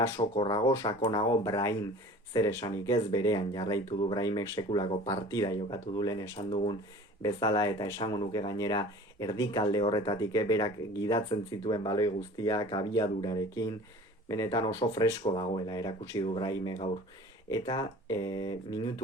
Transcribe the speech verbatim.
Sokorrago, sakonago, Brahim zer esanik ez, berean jarraitu du Brahimek sekulako partida jokatu du lehen esan dugun bezala, eta esango nuke gainera erdikalde horretatik berak gidatzen zituen baloi guztiak abiadurarekin, benetan oso fresko dagoela erakutsi du Brahimek gaur. Eta e, minutu